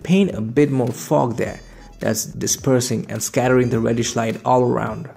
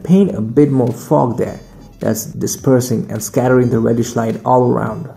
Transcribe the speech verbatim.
Paint a bit more fog there. That's dispersing and scattering the reddish light all around.